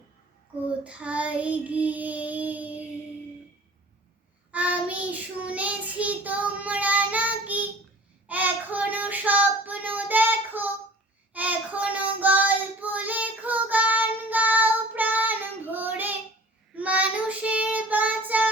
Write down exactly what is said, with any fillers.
কোথায় গিয়ে আমি শুনেছি তোমরা নাকি এখনো স্বপ্ন দেখো, এখনো গল্প লেখো, গান গাও প্রাণ ভরে মানুষের বাঁচা